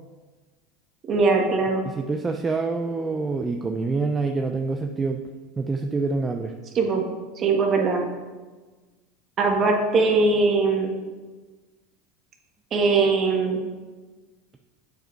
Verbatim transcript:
Ya, Y claro. si estoy saciado y comí bien, ahí que no tengo sentido, no tiene sentido que tenga hambre. Sí, pues, sí, pues verdad. Aparte, eh,